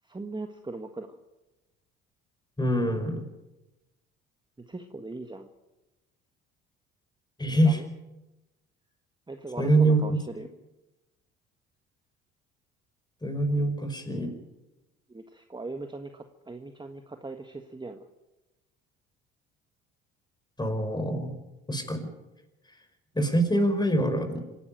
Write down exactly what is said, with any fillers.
そんなやつ黒幕な。うん。光彦でいいじゃん。ダえ、メ。あいつそれ悪そうななにおかしい、顔してるよ。それなにおかしい。光彦、あゆむちゃんにか、あゆみちゃんに肩入れしすぎやな。ああ、確かに。いや、最近はハイワールはね、